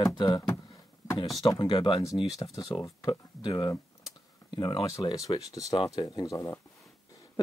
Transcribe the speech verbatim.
had the you know stop and go buttons, and you used to have to sort of put do a you know an isolator switch to start it, things like that.